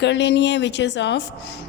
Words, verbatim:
Curlinia, which is of